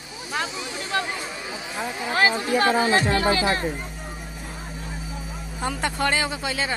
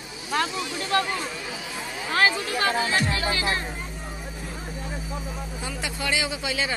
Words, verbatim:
बाबू बुढ़ी बाबू हम तो खड़े होकर कहले